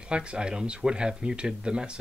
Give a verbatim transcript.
Plex items would have muted the message.